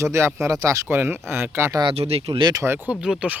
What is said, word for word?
যদি আপনারা চাষ করেন, কাটা যদি একটু লেট হয়, খুব দ্রুত